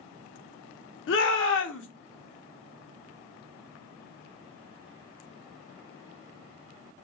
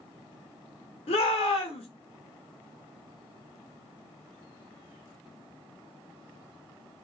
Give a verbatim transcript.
Lose!